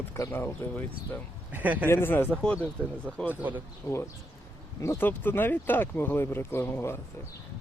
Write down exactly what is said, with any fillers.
канал дивитися там. Я не знаю, заходив ти, не заходив. Заходив. От. Ну тобто навіть так могли б рекламувати.